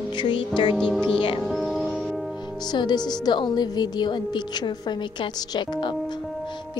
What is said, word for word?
three thirty p m So this is the only video and picture for my cat's checkup